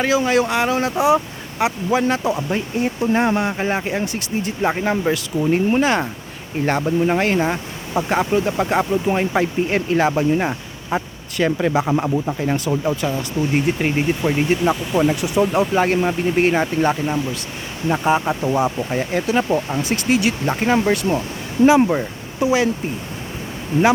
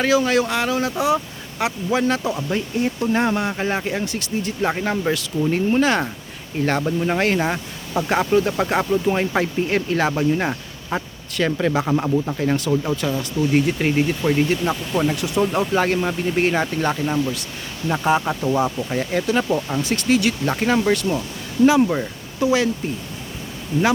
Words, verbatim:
Ngayong araw na to at buwan na to, abay eto na mga kalaki ang six digit lucky numbers. Kunin mo na, ilaban mo na ngayon ha. Pagka-upload na pagka-upload ko ngayon five p m, ilaban nyo na. At syempre baka maabutan kayo ng sold out sa two digit, three digit, four digit. Naku po, nagso-sold out lagi mga binibigay nating lucky numbers. Nakakatuwa po. Kaya eto na po ang six digit lucky numbers mo. Number twenty,